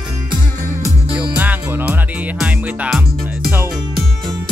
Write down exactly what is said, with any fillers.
chiều ngang của nó là đi hai mươi tám. Đấy, sâu